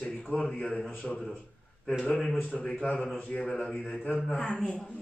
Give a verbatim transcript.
misericordia de nosotros, perdone nuestro pecado, nos lleve a la vida eterna. Amén.